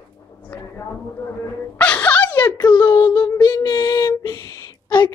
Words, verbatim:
Yakılı oğlum benim.